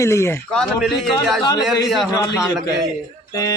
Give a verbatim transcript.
ਮਿਲੀ ਹੈ ਕੱਲ ਮਿਲੀ ਹੈ ਅੱਜ ਸਵੇਰ ਦੀ ਹੁਣ ਖਾਣ ਲੱਗੇ।